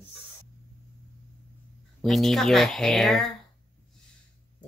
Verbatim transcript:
We need your hair. hair.